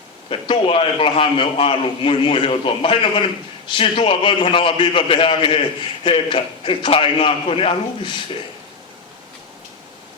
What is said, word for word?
tua e palahame o alu mui mui he o tua mahina kone si tua koe mahanawa biba behange he he kai ngā kone alu i se